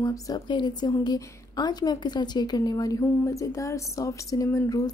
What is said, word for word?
आप सब खैरियत से होंगे। आज मैं आपके साथ शेयर करने वाली हूँ मज़ेदार सॉफ्ट सिनेमन रोल